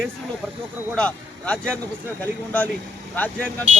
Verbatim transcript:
దేశంలో ప్రతి ఒక్కరు కూడా రాజ్యాంగ పుస్తకాలు కలిగి ఉండాలి. రాజ్యాంగాన్ని